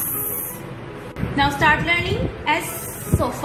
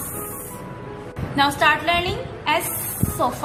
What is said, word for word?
Now start learning. S sofa.